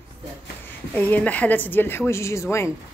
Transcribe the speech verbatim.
هي محلات ديال الحوايج يجي زوين.